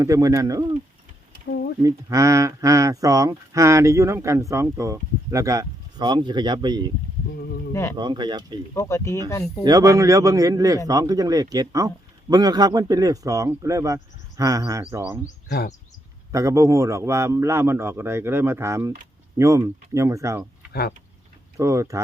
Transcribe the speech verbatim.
แต่มื้อนั้นโอ้มีห้า ห้า สอง ห้านี่อยู่นำกันสองตัวแล้วก็สองสิขยับไปอีกเนี่ยสองขยับไปอีกปกติกันปูเดี๋ยวเบิ่งเดี๋ยวเบิ่งเห็นเลขสองคือจังเลขเจ็ดเอ้าเบิ่งคักมันเป็นเลขสองก็เลยว่าห้า ห้า สองครับแต่ก็บ่ฮู้ดอกว่าล่ามันออกอะไรก็เลยมาถามโยมโยมมื้อเช้าครับโทรถาม